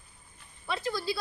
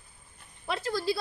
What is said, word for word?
കുറച്ച് ബുദ്ധി